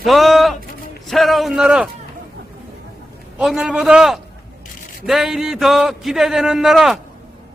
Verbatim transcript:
더 새로운 나라, 오늘보다 내일이 더 기대되는 나라,